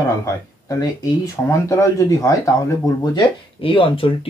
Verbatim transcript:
সমান্তরাল হয়, তাহলে এই সমান্তরাল যদি হয় তাহলে বলবো যে এই অঞ্চলটি